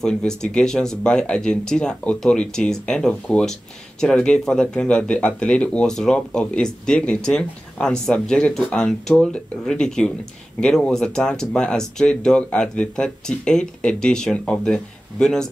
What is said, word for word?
for investigations by Argentina authorities, end of quote. Cherargei further claimed that the athlete was robbed of his dignity and subjected to untold ridicule. Guerrero was attacked by a stray dog at the thirty-eighth edition of the Buenos